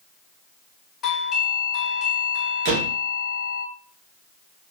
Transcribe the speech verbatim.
(no speech)